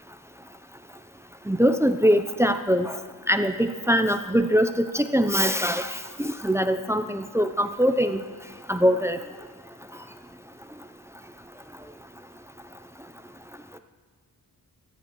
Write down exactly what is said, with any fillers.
Those are great staples. I'm a big fan of good roasted chicken myself, and there is something so comforting about it.